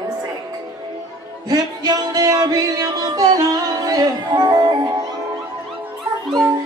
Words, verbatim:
Them young, they are really, I'm a bella, yeah.